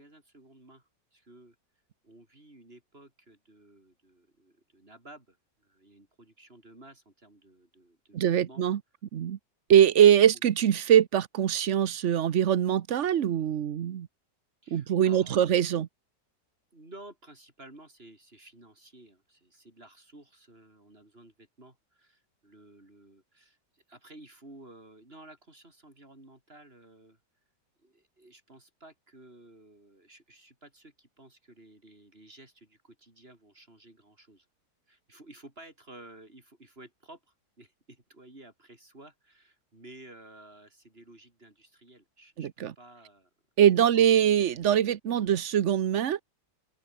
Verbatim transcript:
magasin de seconde main, parce que on vit une époque de, de, de nabab. Il y a une production de masse en termes de, de, de De vêtements. vêtements? Mmh. Et et est-ce que tu le fais par conscience, heu, environnementale ou ou pour une autre Oh, raison? non, principalement c'est c'est financier, hein. C'est c'est de la ressource, heu, on a besoin de vêtements. Le le Après il faut, heu, non, la conscience environnementale, heu et et je pense pas que je je suis pas de ceux qui pensent que les les les gestes du quotidien vont changer grand chose. Il faut il faut pas être, heu, il faut il faut être propre, nettoyer après soi, mais heu, c'est des logiques d'industriels. Je je peux D'accord. pas, heu, Et je peux dans pas en les dans les vêtements de seconde main